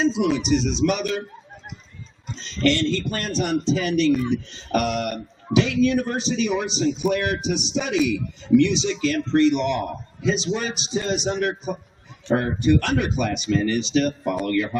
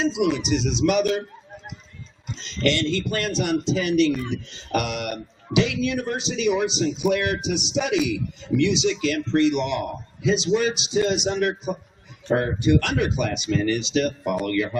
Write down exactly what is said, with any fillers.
influences his mother, and he plans on attending uh, Dayton University or Sinclair to study music and pre-law. His words to his under or to underclassmen is to follow your heart.